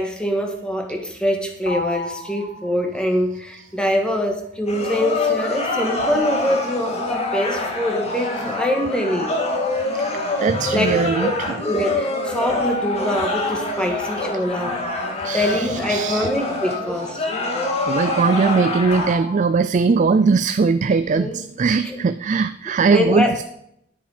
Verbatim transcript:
is famous for its rich flavors, street food, and diverse cuisines. Here is simple overview of the best food you can try in Delhi. That's Like really like soft bhatura with spicy chola, Delhi's iconic breakfast. Oh my god, you're making me tempt now by saying all those food items. I And would. yes,